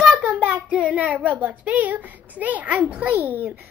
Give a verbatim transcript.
Welcome back to another Roblox video. Today I'm playing